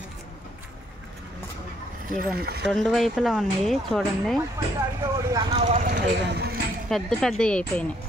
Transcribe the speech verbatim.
ఇవ్వండి రెండు వైపులా ఉన్నాయి చూడండి. ఇవ్వండి పెద్ద పెద్దవి అయిపోయినాయి.